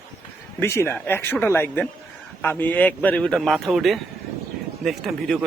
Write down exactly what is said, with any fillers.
বেশি না, একশোটা লাইক দেন, আমি একবারে ওটা মাথা উঠে নেক্সট টাইম ভিডিও